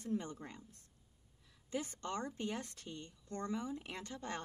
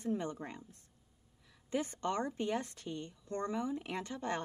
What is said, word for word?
milligrams. This R B S T hormone antibiotic